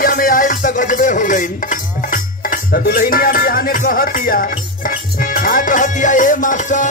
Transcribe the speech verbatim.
में आयल तो गजबे हो गई। तो दुल्हनिया बिहाने कहतिया, हाँ कहतिया ए मास्टर